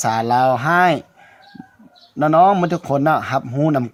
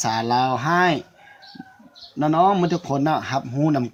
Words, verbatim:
สาลาวให้น้องๆมันทุกคนนะรับรู้นำ